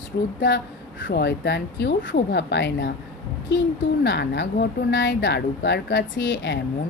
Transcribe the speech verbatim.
শ্রদ্ধা শয়তানকেও শোভা পায় না। কিন্তু নানা ঘটনায় দারোগার কাছে এমন